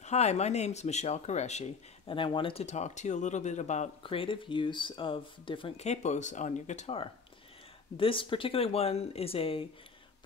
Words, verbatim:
Hi, my name's Michelle Qureshi, and I wanted to talk to you a little bit about creative use of different capos on your guitar. This particular one is a